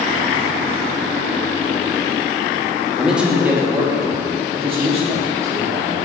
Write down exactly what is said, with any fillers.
I mentioned to get to work. It's just like it's midnight.